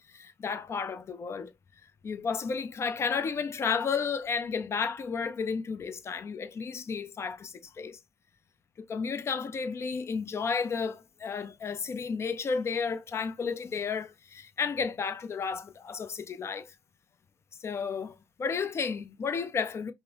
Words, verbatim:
that part of the world. You possibly ca- cannot even travel and get back to work within two days' time. You at least need five to six days to commute comfortably, enjoy the uh, uh, city nature there, tranquility there, and get back to the razzmatazz of city life. So, what do you think? What do you prefer?